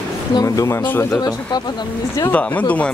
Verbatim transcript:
Но, мы думаем, но что мы это... думаем, что папа нам не сделал. Да, мы думаем.